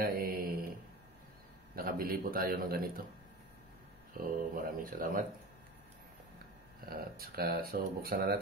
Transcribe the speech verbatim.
Eh, nakabili po tayo ng ganito. So maraming salamat. At saka, so buksan na natin.